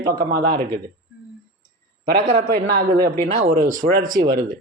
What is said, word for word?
பக்கமாக தான் இருக்குது. பிறக்கிறப்ப என்ன ஆகுது அப்படின்னா ஒரு சுழற்சி வருது.